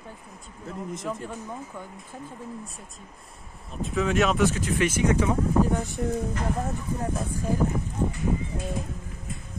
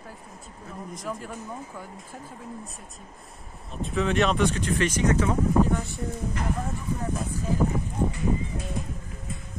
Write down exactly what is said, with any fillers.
un petit peu l'environnement, quoi, une très très bonne initiative. Alors, tu peux me dire un peu ce que tu fais ici exactement? Eh ben, je vais avoir du coup la passerelle. Euh,